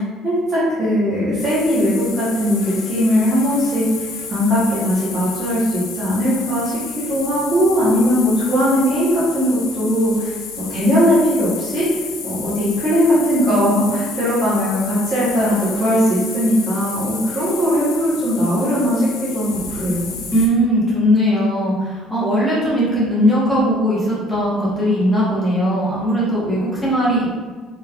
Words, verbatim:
살짝 그 세미 외국 같은 느낌을 한 번씩 반갑게 다시 마주할 수 있지 않을까 싶기도 하고, 아니면 뭐 좋아하는 게임 같은 것도 뭐 대면할 필요 없이 뭐 어디 클랜 같은 거 들어가면 같이 할 사람도 구할 수 있으니까 어, 그런 거 해보면 좀 나으려나 싶기도 하고 그래요. 음 좋네요. 어 원래 좀 이렇게 눈여겨보고 있었던 것들이 있나 보네요. 아무래도 외국 생활이